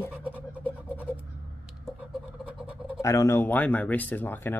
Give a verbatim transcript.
I don't know why my wrist is locking up.